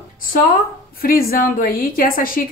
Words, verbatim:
só frisando aí que essa xícara